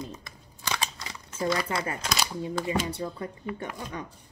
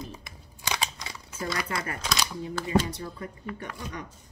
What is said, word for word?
feet. So let's add that. Can you move your hands real quick? You go. Uh-oh.